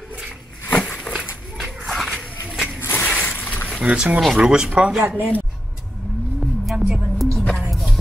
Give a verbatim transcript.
이게 친구랑 놀고 싶어? อยากเล่น 음, 얌전히